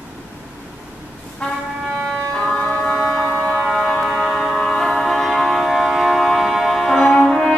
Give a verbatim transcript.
(no speech)